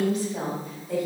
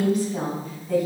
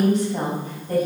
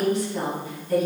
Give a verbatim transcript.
film that